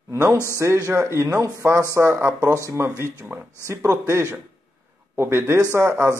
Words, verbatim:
Não seja e não faça a próxima vítima. Se proteja. Obedeça às